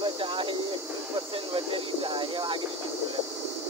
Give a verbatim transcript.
बचा है, एक परसेंट बैटरी है आगे